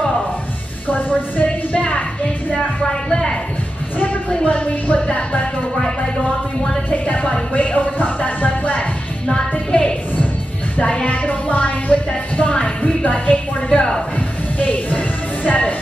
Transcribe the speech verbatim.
Because we're sitting back into that right leg. Typically when we put that left or right leg on, we want to take that body weight over top that left leg. Not the case. Diagonal line with that spine. We've got eight more to go. Eight, seven,